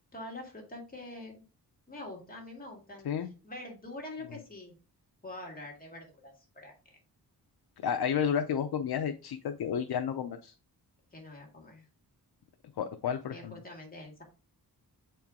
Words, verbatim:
Todas las frutas que me gustan, a mí me gustan. ¿Sí? Verduras, lo que sí puedo hablar de verduras, para que, Ha- Hay verduras que vos comías de chica que hoy ya no comes. que no voy a comer. ¿Cu- ¿Cuál, por Es ejemplo? justamente esa.